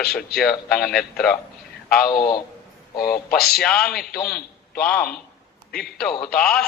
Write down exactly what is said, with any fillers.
ସୂର୍ଯ୍ୟ ତାଙ୍କ ନେତ୍ର ଆଉ ପଶ୍ୟାମି ତୁମ ତ୍ୱାମ ଦୀପ୍ତ ହୁତାଶ